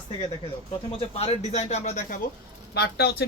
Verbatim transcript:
থেকে দেখে দাও। প্রথম হচ্ছে পাড়ের ডিজাইনটা আমরা দেখাবো। পাড়টা হচ্ছে